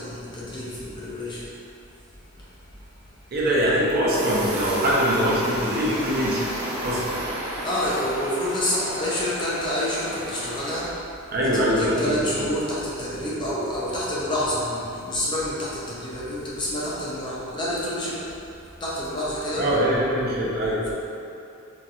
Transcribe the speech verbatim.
такие фигуры. E daí a próxima agnóstico de cruz. Ah, المفروض لسه ده شركة انت اي شركة بتشتغلها. ايوه. ثلاث شهور تحت التدريب او او تحت الملاحظة. مش اسمها تحت التدريب، انت اسمها تحت الملاحظة. لا انت مش تحت الملاحظة كده. اه ايه مش عارف.